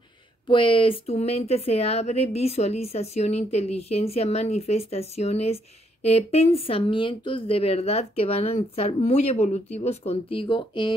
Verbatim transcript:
pues tu mente se abre, visualización, inteligencia, manifestaciones, eh, pensamientos de verdad que van a estar muy evolutivos contigo en